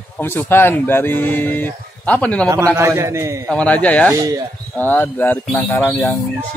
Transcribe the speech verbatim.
Om Subhan dari apa nih nama Taman penangkaran? Raja nih. Taman Raja ya? Iya. Oh, dari penangkaran yang